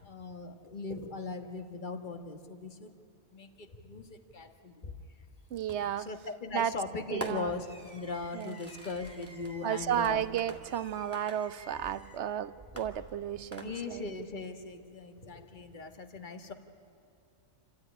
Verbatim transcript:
uh, live a life live without all this. So we should make it, use it carefully. Yeah, So such a nice that's topic it yeah. was, Indra, to Yeah. discuss with you. Also, And I uh, get some aware of uh, uh, water pollutions yes, like. yes, yes, ex- exactly, Indra. Such a nice topic.